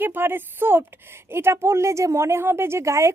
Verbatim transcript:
একেবারে সফট, এটা পরলে যে মনে হবে যে গায়ে